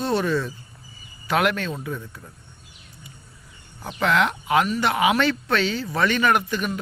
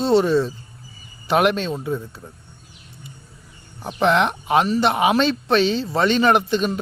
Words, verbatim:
ஒரு தலைமை ஒன்று இருக்கிறது. அப்போ அந்த அமைப்பை வழிநடத்துகின்ற